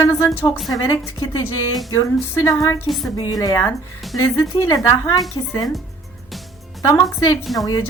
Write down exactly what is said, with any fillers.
çok severek tüketeceği, görüntüsüyle herkesi büyüleyen, lezzetiyle de herkesin damak zevkine uyacak